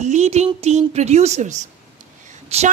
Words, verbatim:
leading teen producers.